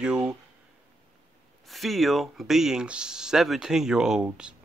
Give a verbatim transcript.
you feel being seventeen year olds.